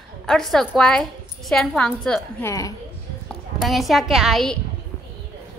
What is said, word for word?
二十块，先放着，嘿，等一下给阿姨。